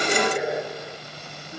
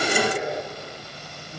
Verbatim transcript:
(no speech)